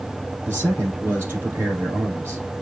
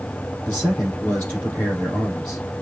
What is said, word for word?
The second was to prepare their arms.